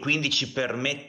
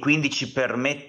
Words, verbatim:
quindi ci permette